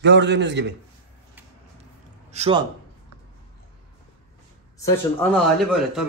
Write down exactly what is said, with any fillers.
Gördüğünüz gibi şu an saçın ana hali böyle. Tabii